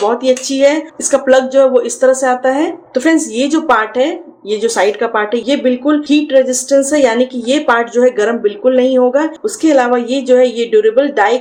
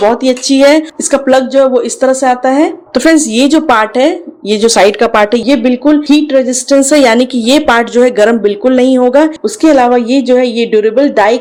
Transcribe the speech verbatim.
बहुत ही अच्छी है। इसका प्लग जो है वो इस तरह से आता है। तो फ्रेंड्स ये जो पार्ट है, ये जो साइड का पार्ट है, ये बिल्कुल हीट रेजिस्टेंस है, यानी कि ये पार्ट जो है गर्म बिल्कुल नहीं होगा। उसके अलावा ये जो है ये ड्यूरेबल डाई